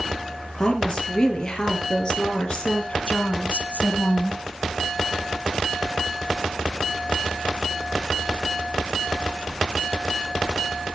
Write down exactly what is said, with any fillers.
I must really have those large silk drawers, said one.